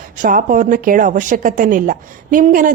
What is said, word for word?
Shop ಅವ್ರನ್ನ ಕೇಳೋ ಅವಶ್ಯಕತೆನೇ ಇಲ್ಲ. ನಿಮ್ಗೇನಾದ್ರು